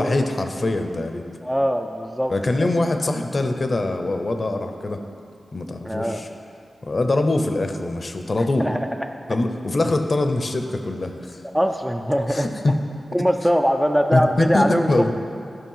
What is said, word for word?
وحيد حرفيا تقريبا. اه بالظبط. كان ليهم واحد صاحب تالت كده واد اقرع كده ما تعرفوش، ضربوه في الاخر ومشوه طردوه وفي الاخر اتطرد من الشركه كلها اصلا. هم السبب عشان هتلاقي عليهم